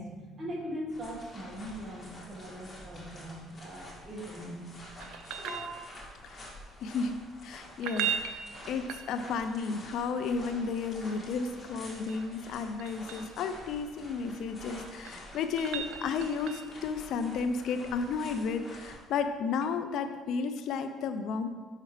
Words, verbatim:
and I couldn't stop smiling once the mothers of the Yes, it's a funny how even their relatives scoldings, advices, or teasing messages, which is, I used to sometimes get annoyed with, but now that feels like the warm